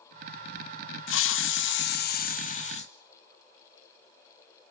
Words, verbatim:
(no speech)